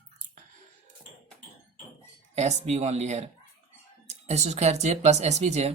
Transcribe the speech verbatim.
S B only hair. S square જે plus S B છે